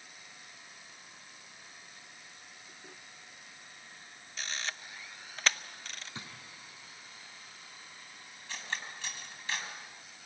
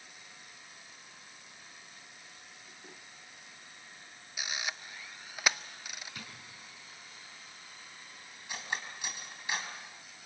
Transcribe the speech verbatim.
(no speech)